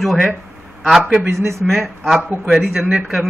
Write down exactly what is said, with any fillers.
जो है आपके बिजनेस में आपको क्वेरी जनरेट करनी